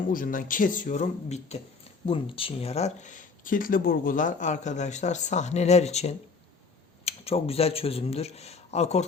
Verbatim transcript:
ucundan kesiyorum, bitti. Bunun için yarar. Kilitli burgular arkadaşlar sahneler için çok güzel çözümdür. Akort